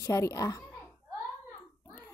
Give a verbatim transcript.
syariah.